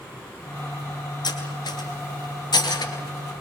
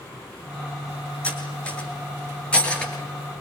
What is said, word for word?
(no speech)